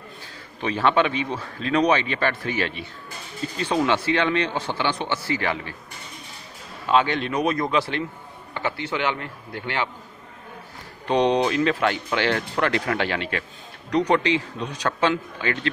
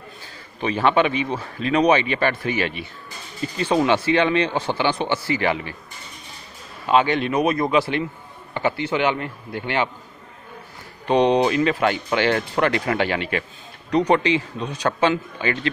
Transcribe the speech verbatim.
तो यहाँ पर वीवो लिनोवो आइडियापैड थ्री है जी, इक्कीस सौ उनासी रियाल में और सत्रह सौ अस्सी रियाल में। आगे लिनोवो योगा स्लिम इकतीस सौ रियाल में, देख लें आप। तो इनमें फ्राई थोड़ा डिफरेंट है, यानी कि टू फोर्टी दो सौ छप्पन एट जी